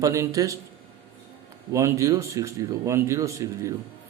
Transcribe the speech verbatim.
interest one zero six zero one zero six zero